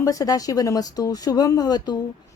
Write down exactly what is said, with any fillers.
सदाशिव नमस्तु. शुभम भवतु.